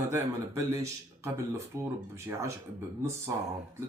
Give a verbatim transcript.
دائما ببلش قبل الفطور بشي عشر بنص ساعة